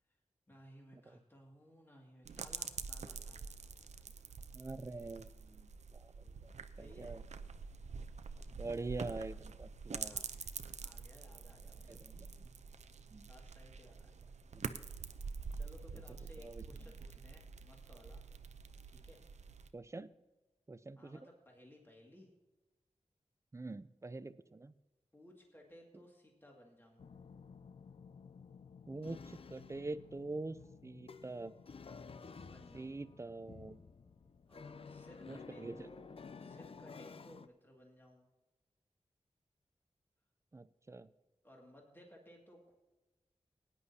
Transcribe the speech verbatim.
ना ही मैं खाता हूँ ना ही मैं ताला ताला ताला। अरे बढ़िया एकदम पतला आ गया याद आ गया लास्ट टाइम से याद आ गया। चलो तो फिर आपसे एक क्वेश्चन पूछने हैं मस्त वाला, ठीक है? क्वेश्चन क्वेश्चन पूछो। मतलब पहेली पहेली हम्म पहेली पूछो ना। पूछ कटे तो सीता बन जाऊं। पूछ कटे तो सीता सीता सिर कटे सिर कटे तो मित्र बन जाऊं। अच्छा। और मध्य कटे तो